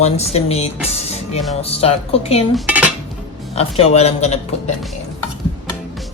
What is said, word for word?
Once the meat, you know, start cooking, after a while I'm gonna put them in.